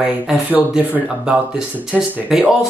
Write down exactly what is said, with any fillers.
and feel different about this statistic. They also